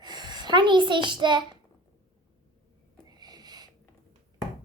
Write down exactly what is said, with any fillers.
Her neyse işte.